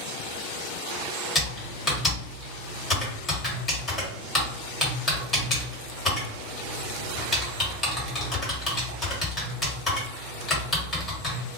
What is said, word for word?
(no speech)